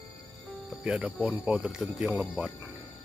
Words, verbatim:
tapi ada pohon-pohon tertentu yang lebat.